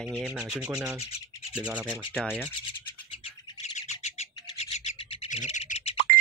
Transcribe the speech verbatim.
Anh em nào Sun Corner được gọi là vẹt mặt trời á.